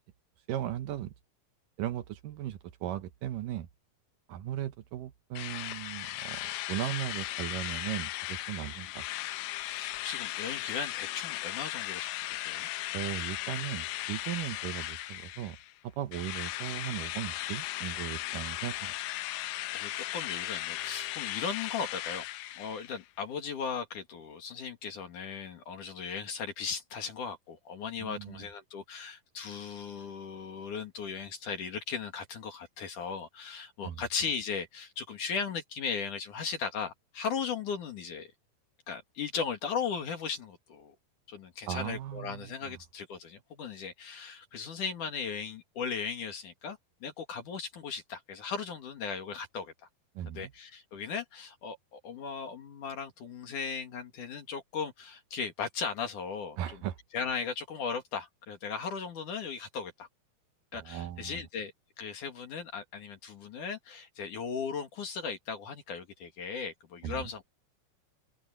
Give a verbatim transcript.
수영을 한다든지 이런 것도 충분히 저도 좋아하기 때문에 아무래도 쪼금 어 문학력에 가려면은 그게 좀 맞는 것 같아요. 지금 여행 기간 대충 얼마 정도로 잡고 계세요? 어 일단은 길게는 저희가 못 잡아서 사 박 오 일에서 한 오 박 육 일 정도 일단 생각하고 어 쪼끔 여유가 있네요. 그럼 이런 건 어떨까요? 어 일단 아버지와 그래도 선생님께서는 어느 정도 여행 스타일이 비슷하신 것 같고 어머니와 음. 동생은 또 둘은 또 여행 스타일이 이렇게는 같은 것 같아서 뭐 음. 같이 이제 쪼끔 휴양 느낌의 여행을 좀 하시다가 하루 정도는 이제 그러니까 일정을 따로 해 보시는 것도 저는 괜찮을 거라는 생각이 또 아. 들거든요. 혹은 이제 그래서 선생님만의 여행 원래 여행이었으니까 '내가 꼭 가 보고 싶은 곳이 있다. 그래서 하루 정도는 내가 요걸 갔다 오겠다.' 근데 네네. 여기는 어 엄마 엄마랑 동생한테는 쪼끔 이렇게 맞지 않아서 좀 제한하기가 쪼끔 어렵다. 그래서 '내가 하루 정도는 여기 갔다 오겠다.' 그러니까 대신 어. 이제 그 세 분은 아 아니면 두 분은 이제 요런 코스가 있다고 하니까 여기 되게 그 뭐 네네. 유람선